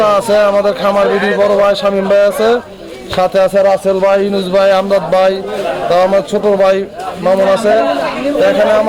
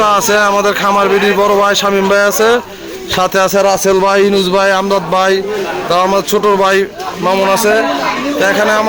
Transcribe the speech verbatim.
আছে আমাদের খামার বিডির বড় ভাই শামীম ভাই আছে, সাথে আছে রাসেল ভাই, ইনুস ভাই, আমদাদ ভাই, তাও আমার ছোট ভাই মামুন আছে। এখানে